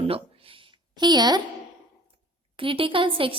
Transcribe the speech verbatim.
No. Here, critical section